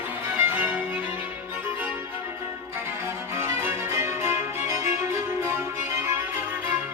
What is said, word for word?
(no speech)